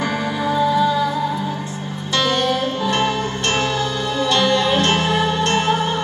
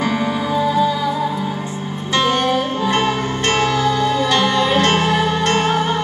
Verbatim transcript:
(no speech)